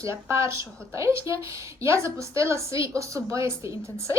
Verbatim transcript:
Після першого тижня я запустила свій особистий інтенсив.